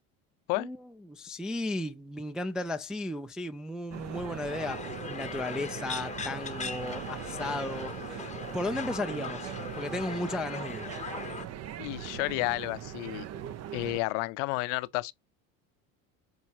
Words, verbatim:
¿Pues? Uh, sí, me encanta la sí, sí, muy, muy buena idea. Naturaleza, tango, asado. ¿Por dónde empezaríamos? Porque tengo muchas ganas de ir. Y yo haría algo así. Eh, arrancamos de norte a